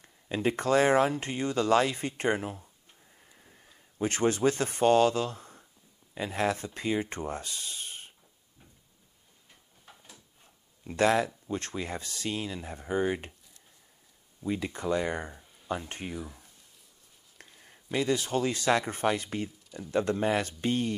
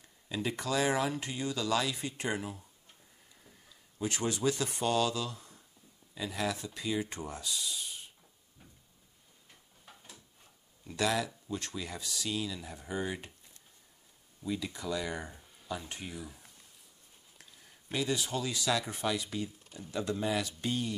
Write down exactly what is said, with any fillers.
and declare unto you the life eternal, which was with the Father, and hath appeared to us. That which we have seen and have heard, we declare unto you. May this holy sacrifice be of the Mass be